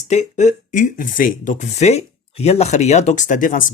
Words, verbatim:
T E U V. Donc V هي الأخرية، donc c'est-à-dire un